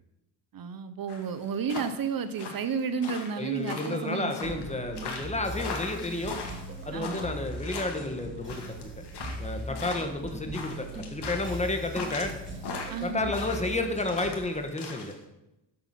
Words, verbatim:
ஆ அப்போ உங்க உங்க வீடு அசைவ சி சைவ வீடுன்றதுனால சைவ நீங்க அசைவ வீடுன்றதுனால சமையல் அசைவம் செ செஞ்சதில்ல. அசைவம் செய்ய தெரியும். அது வந்து ஆ. நானு வெளிநாடுகள்ல இருந்தபோது கத்துக்கிட்டேன். அ கத்தார்ல இருந்தபோது செஞ்சு குடுத்தேன். கத்துக்கிட்டேன்னா முன்னாடியே கத்துக்கிட்டேன். ஆ. கத்தார்ல இருந்தபோது செய்யறதுக்கான வாய்ப்புகள் கிடைச்சது செஞ்சேன்.